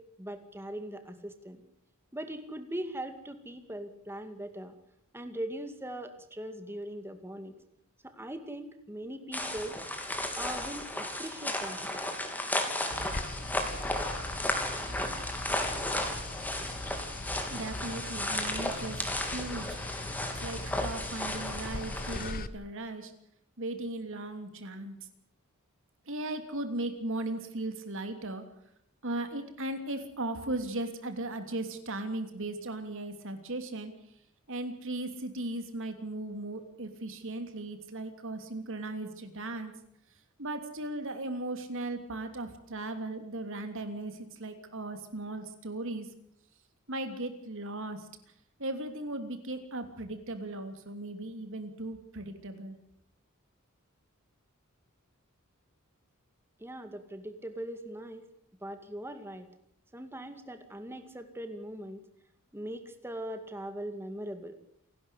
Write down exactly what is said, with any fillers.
but carrying the assistant. But it could be help to people plan better and reduce the stress during the mornings. So I think many people uh, will appreciate them. Definitely, many things feel like uh, finding rides during the rush, waiting in long jams. A I could make mornings feels lighter. Uh, it and if offers just ad- adjust timings based on A I suggestion, entry cities might move more efficiently. It's like a synchronized dance, but still the emotional part of travel, the randomness. It's like uh, small stories might get lost. Everything would become unpredictable also, maybe even too predictable. Yeah, the predictable is nice, but you are right. Sometimes that unaccepted moments makes the travel memorable.